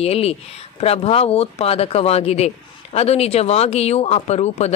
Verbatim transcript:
ಯಲ್ಲಿ ಪ್ರಭಾವೋತ್ಪಾದಕವಾಗಿದೆ. ಅದು ನಿಜವಾಗಿಯೂ ಅಪರೂಪದ